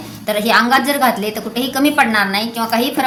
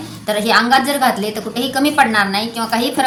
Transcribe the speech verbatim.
तर हे अंगात जर घातले तर कुठेही कमी पडणार नाही किंवा काही फरक